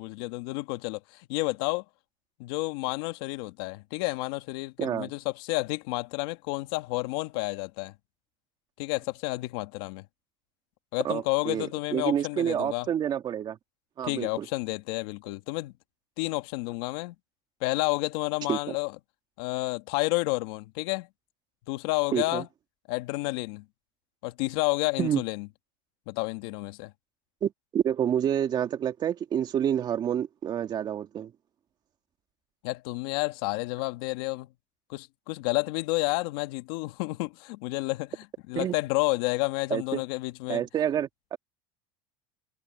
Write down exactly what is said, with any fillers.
पूछ लिया तुमसे, रुको चलो। ये बताओ, जो मानव शरीर होता है, ठीक है, मानव शरीर के में हाँ। जो सबसे अधिक मात्रा में कौन सा हार्मोन पाया जाता है? ठीक है, सबसे अधिक मात्रा में। अगर तुम कहोगे ओके, तो तुम्हें मैं लेकिन ऑप्शन भी इसके लिए दे दूंगा। ऑप्शन देना पड़ेगा। हाँ ठीक है, बिल्कुल। ऑप्शन देते हैं बिल्कुल तुम्हें। तीन ऑप्शन दूंगा मैं। पहला हो गया तुम्हारा, ठीक मान है। लो, थायराइड हार्मोन, ठीक है। दूसरा हो गया ठीक है। एड्रेनलिन। और तीसरा हो गया हम्म। इंसुलिन। बताओ इन तीनों में से। देखो, मुझे जहाँ तक लगता है कि इंसुलिन हार्मोन अ, ज्यादा होते हैं। यार तुम यार सारे जवाब दे रहे हो। कुछ कुछ गलत भी दो यार, मैं जीतू। मुझे ल, लगता है ड्रॉ हो जाएगा मैच हम ऐसे दोनों के बीच में। ऐसे अगर